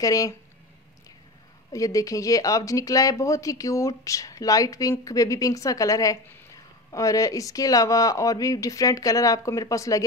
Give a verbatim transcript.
करें। ये देखें ये आज निकला है, बहुत ही cute light pink baby pink सा कलर है। और इसके अलावा और भी डिफरेंट कलर आपको मेरे पास लगे